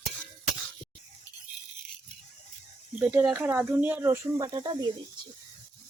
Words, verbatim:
বেটে রাখা রাঁধুনি আর রসুন বাটাটা দিয়ে দিচ্ছি।